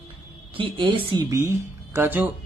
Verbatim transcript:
कि ए C B का जो